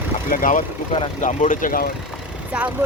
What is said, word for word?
आपल्या गावाचं दुकान असतं, जांभोडेच्या गावात. जांभोड